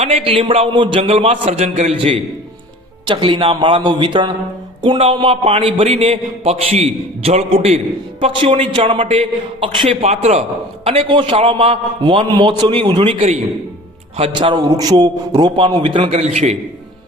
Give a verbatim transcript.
અનેક લીમડાઓનું જંગલમાં સર્જન કરેલ છે. ચકલીના માળાનું વિતરણ, કુંડાઓમાં પાણી ભરીને પક્ષી જળકુટીર, પક્ષીઓની ચણ માટે અક્ષય પાત્ર, અનેકો શાળાઓમાં વન મહોત્સવની ઉજવણી કરી, હજારો વૃક્ષો રોપાનું વિતરણ કરેલ છે.